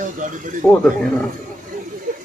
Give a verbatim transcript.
ਉਹ ਦੱਸੇ ਨਾ